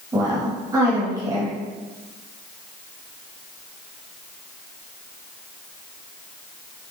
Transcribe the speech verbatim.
Well, I don't care.